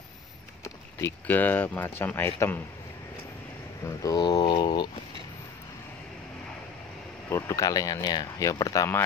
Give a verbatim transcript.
tiga macam item untuk produk kalengannya. Yang pertama